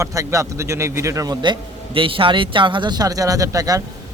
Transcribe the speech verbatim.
থাকবে আপনাদের জন্য এই ভিডিওটার মধ্যে, যে শাড়ি চার হাজার সাড়ে চার হাজার টাকার